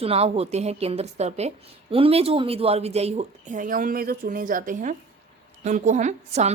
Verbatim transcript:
चुनाव होते हैं केंद्र स्तर पे, उनमें जो उम्मीदवार विजयी होते हैं या उनमें जो चुने जाते हैं उनको हम